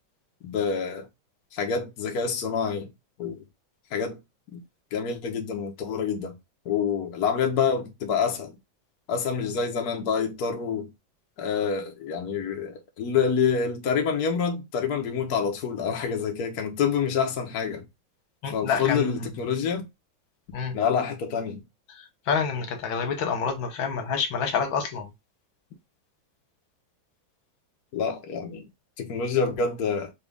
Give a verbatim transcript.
بحاجات ذكاء اصطناعي وحاجات جميلة جدا ومتطورة جدا، والعمليات بقى بتبقى أسهل. أسهل مش زي زمان بقى يضطروا آه يعني اللي اللي تقريبا يمرض تقريبا بيموت على طول أو حاجة زي كده. كان الطب مش أحسن حاجة، لا فبفضل كان. التكنولوجيا مم. نقلها حتة تانية. فعلا ان كانت اغلبيه الامراض ما فاهم ملهاش ملهاش علاج اصلا. لا يعني التكنولوجيا بجد